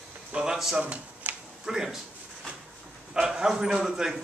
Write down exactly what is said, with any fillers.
Well, that's um, brilliant. Uh, how do we know that they